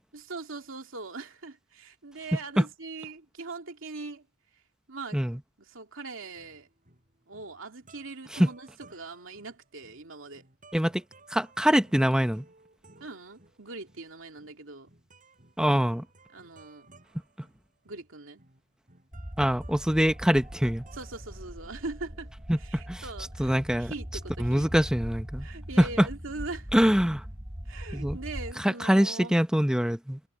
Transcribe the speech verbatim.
そうそうそうそう。で、私、基本的に、まあ、うん。そう、彼を預けれる友達とかがあんまいなくて、今まで。え、待って、か、彼って名前なの？うん、グリっていう名前なんだけど、ああの、グリくんね。あ、ああ、おそで彼って言うんや。そうそうそうそうそう。そう、ちょっとなんか、ヒーってちょっとことヒ。難しいな、なんか。いやいや、そうそう。そうで、そか、彼氏的の、なトーンで言われると。